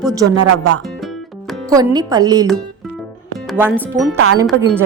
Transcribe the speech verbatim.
cup జొన్న రవ్వ, కొన్ని పల్లీలు, వన్ స్పూన్ తాలింపు గింజలు,